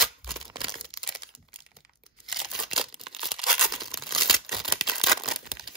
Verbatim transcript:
(no speech)